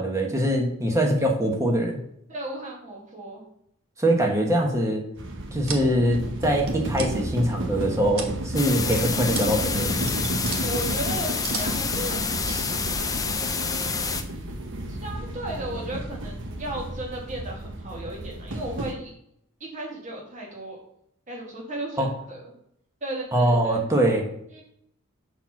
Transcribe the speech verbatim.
对不对？就是你算是比较活泼的人。对，我很活泼。所以感觉这样子，就是在一开始新场合的时候，是可以很快就交到朋友。我觉得这样子，相对的，我觉得可能要真的变得很好有一点难，因为我会一一开始就有太多该怎么说，太多选择。哦对对对对哦，对，